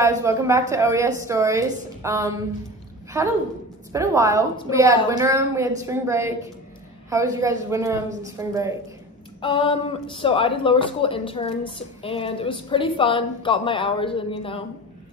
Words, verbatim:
Guys, welcome back to O E S Stories. Um, had a, it's been a while. Been we a had while. winter, we had spring break. How was you guys' winter and spring break? Um, so I did lower school interns and it was pretty fun. Got my hours in, you know.